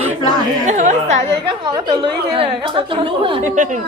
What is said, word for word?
Xài gì có ngồi cái từ lưới thế rồi, cái từ lưới